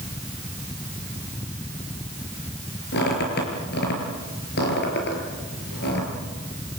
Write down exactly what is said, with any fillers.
(no speech)